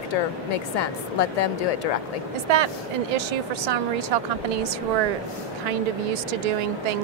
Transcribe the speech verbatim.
makes sense. Let them do it directly. Is that an issue for some retail companies who are kind of used to doing things